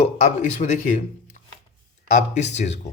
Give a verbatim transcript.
तो अब इसमें देखिए आप इस चीज़ को